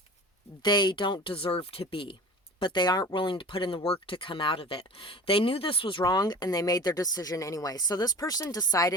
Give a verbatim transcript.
they don't deserve to be, but they aren't willing to put in the work to come out of it. They knew this was wrong and they made their decision anyway. So this person decided